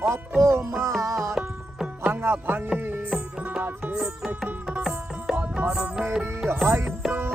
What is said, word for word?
অপমান ভাঙা ভাঙির মাঝে দেখি অধর্মেরই হয়তো